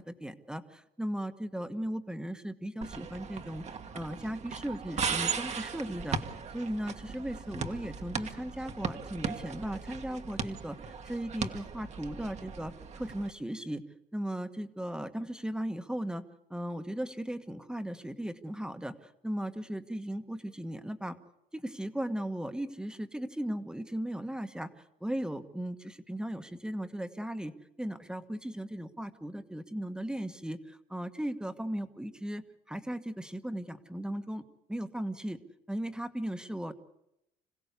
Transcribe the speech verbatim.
这个点的。那么这个因为我本人是比较喜欢这种，呃，家居设计、什么装饰设计的，所以呢，其实为此我也曾经参加过几年前吧，参加过这个 C A D 这画图的这个课程的学习。那么这个当时学完以后呢，嗯，我觉得学得也挺快的，学得也挺好的。那么就是这已经过去几年了吧，这个习惯呢，我一直是这个技能我一直没有落下。我也有嗯，就是平常有时间的话，就在家里电脑上会进行这种画图的这个技能的练习。呃，这个方面我一直还在这个习惯的养成当中，没有放弃。呃，因为它毕竟是我